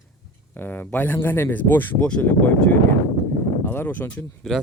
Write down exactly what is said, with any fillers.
байланган эмес, бош бош эле коюп жиберген. Алар ошон үчүн бир аз